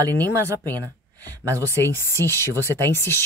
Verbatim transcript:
vale nem mais a pena. Mas você insiste, você tá insistindo.